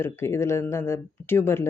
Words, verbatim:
இருக்குது. இதில் இருந்து அந்த டியூபரில்